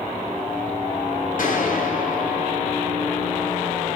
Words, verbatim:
(no speech)